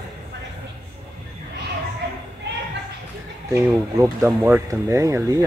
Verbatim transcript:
Tem o Globo da Morte também ali.